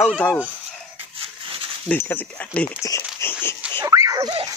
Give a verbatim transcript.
Tahu tahu. Dikasih dikasih.